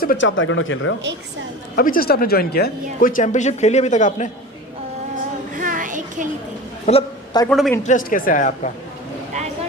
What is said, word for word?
से बच्चा आप ताइक्वांडो खेल रहे हो? एक साल। अभी जस्ट आपने ज्वाइन किया है? कोई चैंपियनशिप खेली अभी तक आपने? हाँ, एक खेली थी। मतलब ताइक्वांडो में इंटरेस्ट कैसे आया आपका?